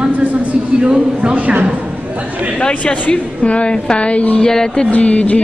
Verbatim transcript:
soixante-six kilos, Blanchard. T'as réussi à suivre? Ouais, enfin, il y a la tête du, du